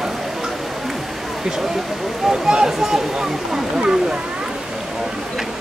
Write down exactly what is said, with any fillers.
Das ist der Orange.